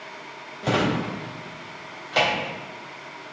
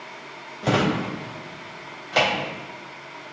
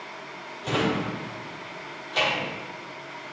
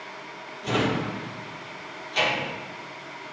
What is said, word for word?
(no speech)